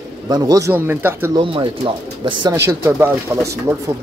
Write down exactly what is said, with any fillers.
بنغزهم من تحت اللي هم يطلعوا، بس انا شلت بقى خلاص اللورد فور